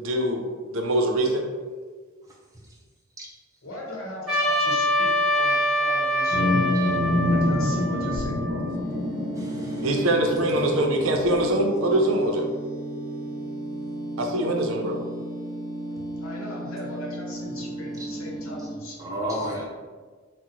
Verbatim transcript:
do the most recent. Why do I have to speak on, on this one? I can't see what you're saying. He's sharing the screen on the Zoom. You can't see on the Zoom? Go to the Zoom, okay? I see you in the Zoom, bro. I know I'm there, but I can't see the screen. It's saying task to speak. Oh, okay.